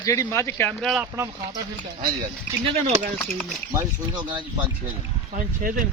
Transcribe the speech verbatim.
ਜਿਹੜੀ ਮੱਝ ਕੈਮਰੇ ਵਾਲਾ ਆਪਣਾ ਵਿਖਾਤਾ ਫਿਰਦਾ ਹੈ। ਹਾਂਜੀ ਹਾਂਜੀ। ਕਿੰਨੇ ਦਿਨ ਹੋ ਗਏ ਸੂਈ ਨੂੰ? ਮੱਝ ਸੂਈ ਨੂੰ ਹੋ ਗਏ ਜੀ ਪੰਜ ਛੇ ਦਿਨ। ਪੰਜ ਛੇ ਦਿਨ।